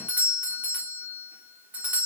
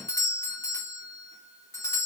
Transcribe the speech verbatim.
(no speech)